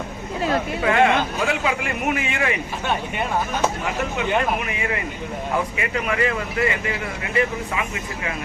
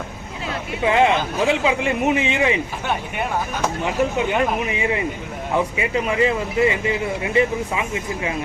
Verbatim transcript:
இப்ப முதல் படத்துல மூணு ஹீரோயின் முதல் படத்துல மூணு ஹீரோயின் அவர் கேட்ட மாதிரியே வந்து எந்த ரெண்டே பேருக்கு சாங் வச்சிருக்காங்க.